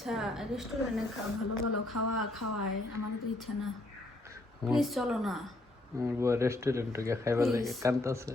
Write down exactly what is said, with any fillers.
আচ্ছা রেস্টুরেন্টে ভালো ভালো খাওয়া খাওয়ায় আমার তো ইচ্ছা না প্লিজ চলো না রেস্টুরেন্টে গিয়ে খাইবার লাগে কান্তাছে